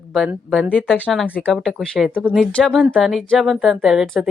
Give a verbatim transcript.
ಬಂದ್ ಬಂದಿದ ತಕ್ಷಣ ನಂಗೆ ಸಿಕ್ಕಾಪಟ್ಟೆ ಖುಷಿ ಆಯ್ತು. ನಿಜ ಬಂತ ನಿಜ ಬಂತ ಅಂತ ಎರಡೆರಡು ಸತಿ